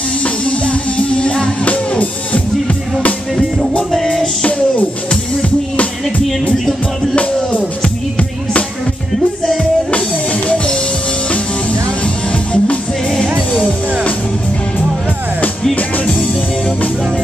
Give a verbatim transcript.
Little woman show, Mary Queen, Anakin, rhythm of love, sweet dreams, Zachary, Lucy, Lucy, Lucy, you gotta see the little